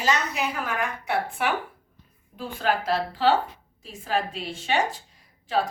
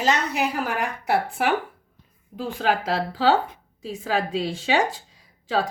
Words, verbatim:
पहला है हमारा तत्सम, दूसरा तद्भव, तीसरा देशज, चौथा